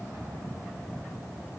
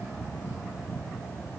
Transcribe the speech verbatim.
(no speech)